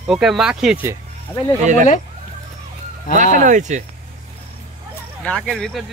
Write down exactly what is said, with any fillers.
ওকে মাখিয়েছে, মাখানো হয়েছে নাকের ভিতর।